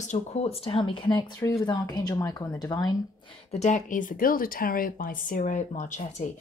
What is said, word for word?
crystal quartz to help me connect through with Archangel Michael and the Divine. The deck is the Gilded Tarot by Ciro Marchetti.